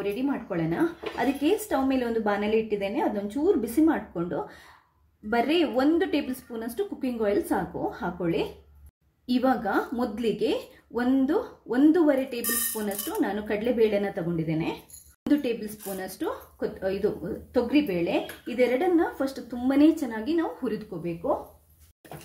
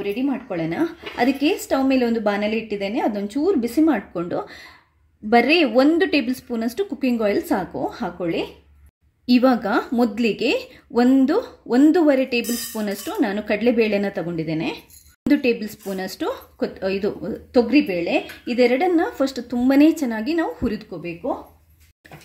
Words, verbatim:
Ready ಮಾಡ್ಕೊಳ್ಳೋಣ. ಅದಕ್ಕೆ stove ಮೇಲೆ ಒಂದು ಬಾಣಲೆ ಇಟ್ಟಿದ್ದೇನೆ. ಅದೊಂದು ಚೂರು ಬಿಸಿ ಮಾಡಿಕೊಂಡು ಬರೀ ಒಂದು ಟೇಬಲ್ ಸ್ಪೂನಷ್ಟು ಕುಕ್ಕಿಂಗ್ ಆಯಿಲ್ ಸಾಕು, ಹಾಕೊಳ್ಳಿ. ಇವಾಗ ಮೊದಲಿಗೆ ಒಂದು ಒಂದೂವರೆ ಟೇಬಲ್ ಸ್ಪೂನಷ್ಟು ನಾನು ಕಡಲೆಬೇಳೆನ ತಗೊಂಡಿದ್ದೇನೆ. ಒಂದು ಟೇಬಲ್ ಸ್ಪೂನಷ್ಟು ಕೊತ್ ಇದು ತೊಗರಿಬೇಳೆ. ಇದೆರಡನ್ನು ಫಸ್ಟ್ ತುಂಬಾ ಚೆನ್ನಾಗಿ ನಾವು ಹುರಿದ್ಕೋಬೇಕು.